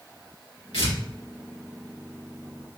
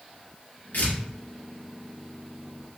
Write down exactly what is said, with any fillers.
(no speech)